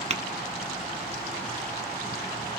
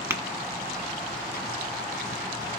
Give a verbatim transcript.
(no speech)